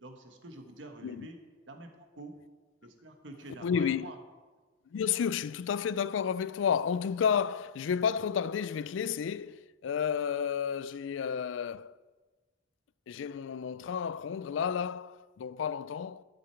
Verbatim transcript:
Donc, c'est ce que je voudrais relever dans mes propos. J'espère que tu es d'accord Oui, avec oui. moi. Bien sûr, je suis tout à fait d'accord avec toi. En tout cas, je vais pas trop tarder, je vais te laisser. Euh, j'ai euh, j'ai mon, mon train à prendre là, là, dans pas longtemps.